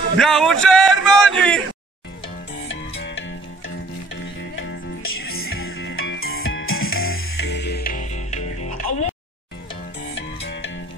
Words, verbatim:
Biało-czerwoni!